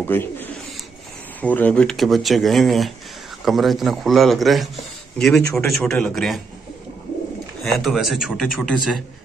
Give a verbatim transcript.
हो गई। वो रैबिट के बच्चे गए हुए हैं। कमरा इतना खुला लग रहा है, ये भी छोटे छोटे लग रहे हैं, हैं तो वैसे छोटे छोटे से।